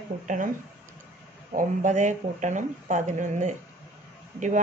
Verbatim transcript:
കൂട്ടണം ഒമ്പത് കൂട്ടണം പതിനൊന്ന്. ഡിവൈഡ്